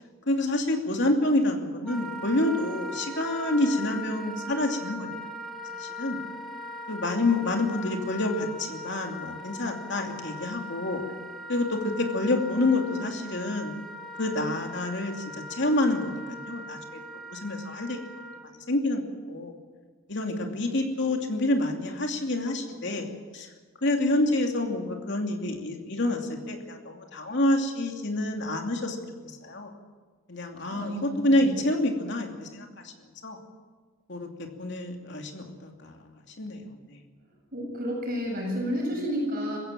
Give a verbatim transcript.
그리고 사실 고산병이라는 거는 걸려도 시간이 지나면 사라지는 거니깐요 사실은. 그리고 많은 많은 분들이 걸려봤지만 뭐 "괜찮았다." 이렇게 얘기하고 그리고 또 그렇게 걸려 보는 것도 사실은 그 나라를 진짜 체험하는 거니깐요. 나중에 또 웃으면서 할 얘기도 또 많이 생기는 거고. 이러니까 미리 또 준비를 많이 하시긴 하시되 그래도 현지에서 뭔가 그런 일이 일 일어났을 때 그냥 너무 당황하시지는 않으셨으면 좋겠어요. 그냥 '아 이것도 그냥 이 체험이구나.' 이렇게 생각하시면서 고렇게 보내시면 어떨까 싶네요. 네. 어 그렇게 말씀을 해 주시니까